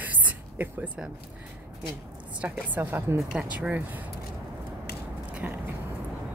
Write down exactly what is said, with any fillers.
It was, um, yeah, stuck itself up in the thatch roof. Okay.